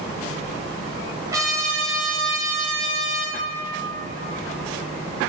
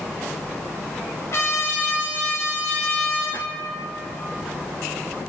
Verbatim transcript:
(no speech)